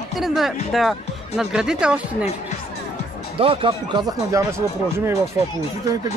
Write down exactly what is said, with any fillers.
Да, да надградите още нещо. Да, както казах, надяваме се да продължим и в положителните